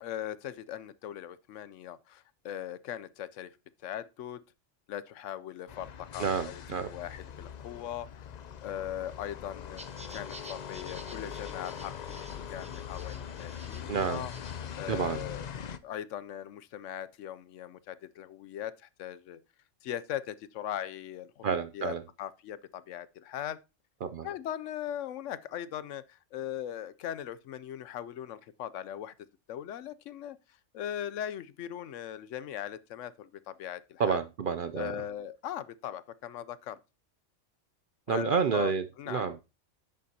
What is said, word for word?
آآ تجد أن الدولة العثمانية آآ كانت تعترف بالتعدد، لا تحاول فرض نعم، قانون نعم، واحد بالقوة. آآ أيضًا كانت تعطي كل جماعة الحق في الاتجاه للأراضي نعم، المالكية. طبعًا، آآ أيضًا المجتمعات اليوم هي متعددة الهويات، تحتاج سياسات التي تراعي فعلًا، الخصوصية فعلًا، الثقافية بطبيعة الحال. طبعًا، أيضًا آه، هناك أيضًا آآ كان العثمانيون يحاولون الحفاظ على وحدة الدولة، لكن آآ لا يجبرون الجميع على التماثل بطبيعة طبعًا، الحال. طبعًا هذا آآ آه بالطبع، فكما ذكرت. نعم آآ الآن ف نعم. نعم.